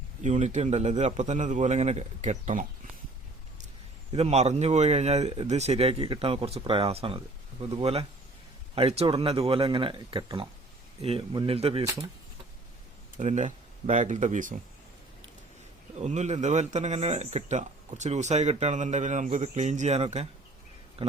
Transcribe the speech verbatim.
Unit ഉണ്ടല്ലോ, ഇത് അപ്പം തന്നെ അതുപോലെ ഇങ്ങനെ കെട്ടണം. ഇത് മറിഞ്ഞു പോയി കഴിഞ്ഞാൽ ഇത് ശരിയാക്കി കിട്ടാൻ കുറച്ച് പ്രയാസമാണത്. അപ്പോൾ ഇതുപോലെ അഴിച്ച ഉടനെ ഇതുപോലെ ഇങ്ങനെ കെട്ടണം. ഈ മുന്നിലത്തെ പീസും അതിൻ്റെ ബാക്കിലത്തെ പീസും ഒന്നുമില്ല, ഇതേപോലെ തന്നെ ഇങ്ങനെ കെട്ടുക. കുറച്ച് ലൂസായി കെട്ടുകയാണെന്നുണ്ടെങ്കിൽ നമുക്കിത് ക്ലീൻ ചെയ്യാനൊക്കെ